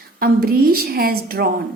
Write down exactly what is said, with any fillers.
Ambrish has drawn